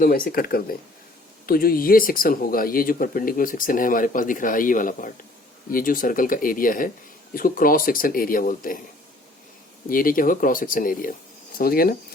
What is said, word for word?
एकदम ऐसे कट कर दें तो जो ये सेक्शन होगा, ये जो परपेंडिकुलर सेक्शन है हमारे पास दिख रहा है, ये वाला पार्ट, ये जो सर्कल का एरिया है इसको क्रॉस सेक्शन एरिया बोलते हैं। ये एरिया क्या होगा? Cross section area. समझ गए ना?